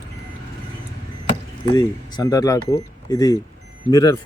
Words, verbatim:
ఇది సెంటర్ లాకు, ఇది మిర్రర్